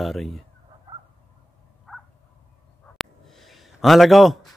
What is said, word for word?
आ रही है। हाँ लगाओ।